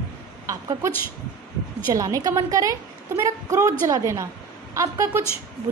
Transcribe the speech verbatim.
आपका कुछ जलाने का मन करे तो मेरा क्रोध जला देना, आपका कुछ